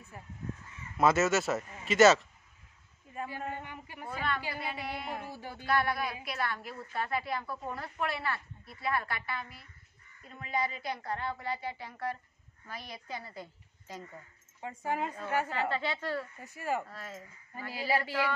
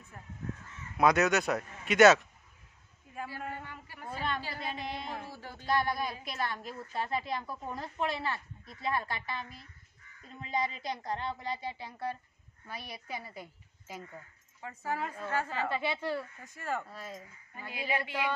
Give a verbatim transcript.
महादेव देसाय कित्याक कित्याक म्हणून उदका लागून हेल्प केला आमगे उदकासाठी आमकां कोणूच पळयनात इतले हाल काडटा आमी कितें म्हणल्यार टँकर आपला त्या टँकर मागीर येत तेन्ना ते टँकर तशेंच